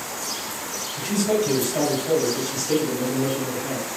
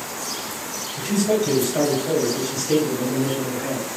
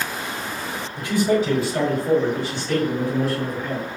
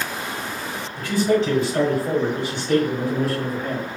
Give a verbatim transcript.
She's got to start forward, but she stated what the mission of the head.